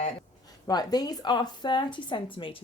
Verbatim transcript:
Right, these are thirty centimetres